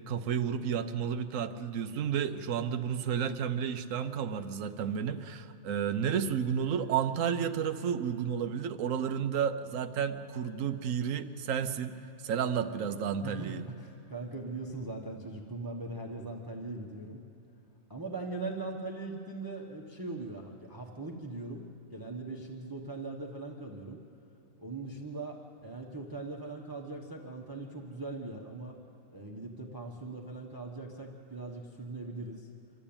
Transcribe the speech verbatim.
Kafayı vurup yatmalı bir tatil diyorsun ve şu anda bunu söylerken bile iştahım kabardı zaten benim. Ee, neresi uygun olur? Antalya tarafı uygun olabilir. Oralarında zaten kurduğu piri sensin. Sen anlat biraz da Antalya'yı. Kanka biliyorsun zaten çocukluğumdan beri her yaz Antalya'ya gidiyorum. Ama ben genelde Antalya'ya gittiğimde hep şey oluyor abi. Haftalık gidiyorum. Genelde beş yıldızlı otellerde falan kalıyorum. Onun dışında eğer ki otelde falan kalacaksak Antalya çok güzel bir yer ama e, gidip de pansiyonda falan kalacaksak birazcık sürünebiliriz.